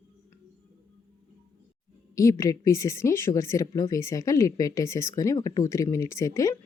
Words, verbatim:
ఈ బ్రెడ్ పీసెస్ని షుగర్ సిరప్లో వేసాక లిడ్ పెట్టేసేసుకొని ఒక టూ త్రీ మినిట్స్ అయితే